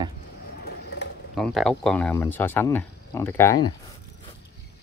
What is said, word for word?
Ngón tay út con nào mình so sánh nè, ngón tay cái nè.